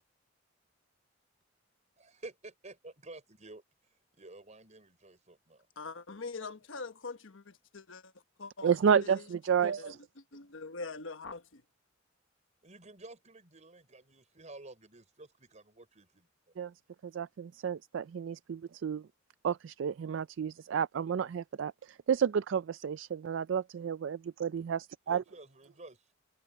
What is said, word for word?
Classic, you're, you're winding Rejoice up now. I mean, I'm trying to contribute to the It's not just Rejoice. The way I know how to. You can just click the link and you see how long it is. Just click and watch it. Yes, because I can sense that he needs people to orchestrate him how to use this app, and we're not here for that. This is a good conversation, and I'd love to hear what everybody has to add. Rejoice, Rejoice.